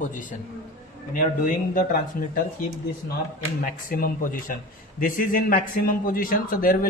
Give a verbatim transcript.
position. When you are doing the transmitter, keep this knob in maximum position. This is in maximum position, so there will